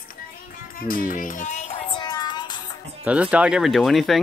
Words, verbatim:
Yeah. Does this dog ever do anything?